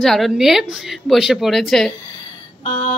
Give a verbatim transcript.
ঝাড়ন নিয়ে বসে পড়েছে।